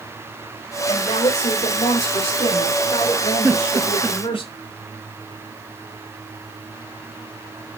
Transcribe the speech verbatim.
And now it sees a monster skin. That advantage should be reversed.